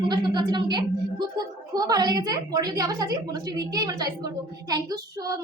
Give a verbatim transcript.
প্রকাশ করতে পারছি না মুখে। খুব খুব খুব ভালো লেগেছে। পরে যদি আবার সাজি বনশ্রী দিকেই মানে চয়েস করবো। Thank you so